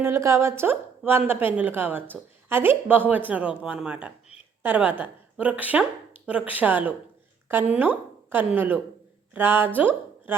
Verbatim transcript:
పెన్నులు కావచ్చు, వంద పెన్నులు కావచ్చు. అది బహువచన రూపం అన్నమాట. తర్వాత వృక్షం, వృక్షాలు. కన్ను, కన్నులు. రాజు,